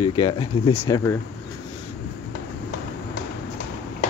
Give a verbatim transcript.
you get in this area.